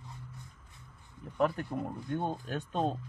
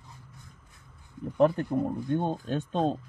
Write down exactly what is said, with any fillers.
Y aparte, como les digo, esto